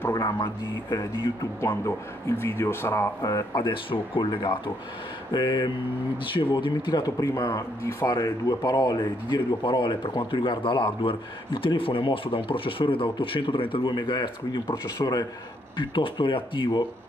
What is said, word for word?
programma di, eh, di YouTube quando il video sarà eh, adesso collegato. Ehm, dicevo, ho dimenticato prima di fare due parole, di dire due parole per quanto riguarda l'hardware. Il telefono è mosso da un processore da ottocentotrentadue megahertz, quindi un processore piuttosto reattivo,